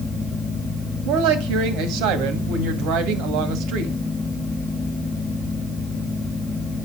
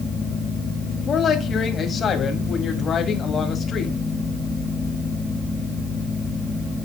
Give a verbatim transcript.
More like hearing a siren when you're driving along a street.